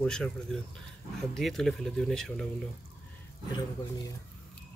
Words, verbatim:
পরিষ্কার করে দেবেন, হাত দিয়ে তুলে ফেলে দেবেন এই শ্যাওলাগুলো এরকম করে নিয়ে।